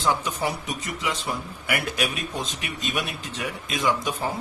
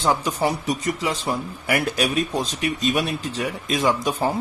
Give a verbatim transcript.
of the form two q plus one and every positive even integer is of the form